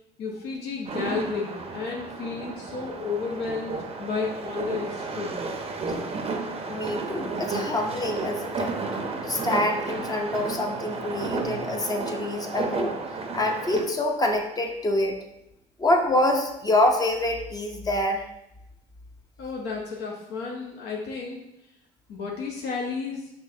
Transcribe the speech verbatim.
Uffizi Gallery and feeling so overwhelmed by all the excitement. It's humbling, isn't it? To stand in front of something created a centuries ago and feel so connected to it. What was your favorite piece there? Oh, that's a tough one. I think Botticelli's